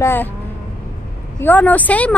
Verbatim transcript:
Yo no sé.